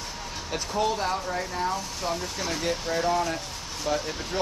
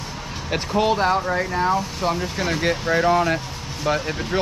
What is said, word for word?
It's cold out right now, so I'm just gonna get right on it. But if it's real